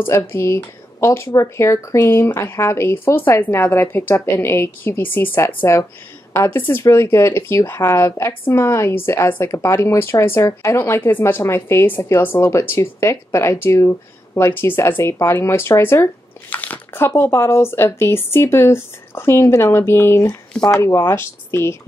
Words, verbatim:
of the Ultra Repair Cream. I have a full size now that I picked up in a Q V C set, so uh, this is really good if you have eczema. I use it as like a body moisturizer. I don't like it as much on my face. I feel it's a little bit too thick, but I do like to use it as a body moisturizer. Couple bottles of the Sea Booth Clean Vanilla Bean Body Wash. It's the